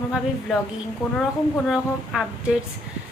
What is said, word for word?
কোনোভাবে ব্লগিং, কোনো রকম কোনো রকম আপডেটস